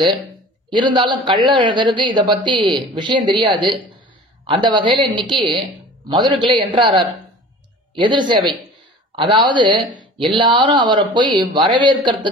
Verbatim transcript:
இருந்தாலும் கள்ளழகருக்கு இதை பத்தி விஷயம் தெரியாது. அந்த வகையில் இன்னைக்கு மதுரைக்குள்ளே என்றாரார். எதிர் சேவை, அதாவது எல்லாரும் அவரை போய் வரவேற்கிறதுக்கு